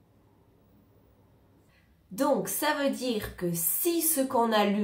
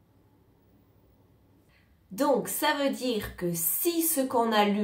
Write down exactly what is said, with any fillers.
Donc, ça veut dire que si ce qu'on a lu